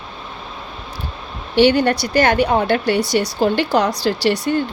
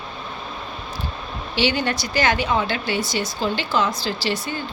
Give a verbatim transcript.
ఏది నచ్చితే అది ఆర్డర్ ప్లేస్ చేసుకోండి. కాస్ట్ వచ్చేసి